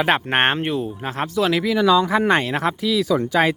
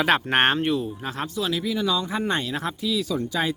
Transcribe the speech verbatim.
ระดับน้ำอยู่นะครับส่วนให้พี่น้องท่านไหนนะครับที่สนใจ